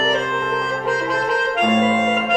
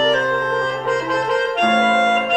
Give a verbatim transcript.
(no speech)